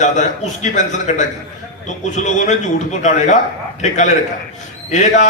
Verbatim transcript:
जाता है उसकी पेंशन कटेगी। तो कुछ लोगों ने झूठ पर गाड़ेगा ठेका ले रखा। एक